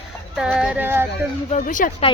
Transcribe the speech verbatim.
तर तुम्ही बघू शकता